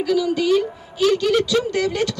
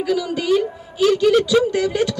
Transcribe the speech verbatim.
Yargının değil, ilgili tüm devlet